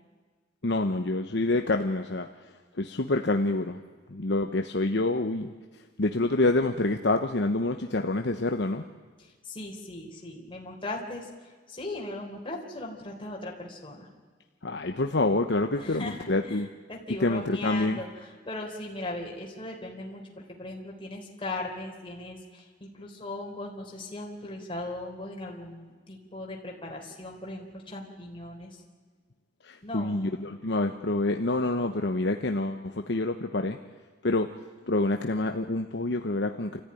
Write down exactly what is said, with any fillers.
No, no, yo soy de carne, o sea, soy súper carnívoro. Lo que soy yo, uy. De hecho, el otro día te mostré que estaba cocinando unos chicharrones de cerdo, ¿no? Sí, sí, sí. Me mostraste, sí, me los mostraste o se los mostraste a otra persona. Ay, por favor, claro que te lo mostré a ti. Te Y estoy te mostré también. bromeando. Pero sí, mira, ve, eso depende mucho porque, por ejemplo, tienes carnes, tienes incluso hongos. No sé si has utilizado hongos en algún tipo de preparación, por ejemplo, champiñones. Uy, No. yo la última vez probé. No, no, no, pero mira que no, no fue que yo lo preparé, pero probé una crema, un, un pollo, creo que era con